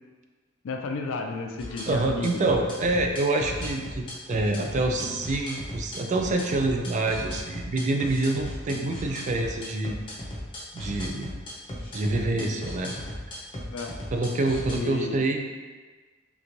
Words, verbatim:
nessa amizade nesse dia. Uhum. Então, é, eu acho que é, até, os cinco, até os sete anos de idade, assim, menino e menino não tem muita diferença de, de, de vivência, né? É. Pelo que eu, pelo que eu sei,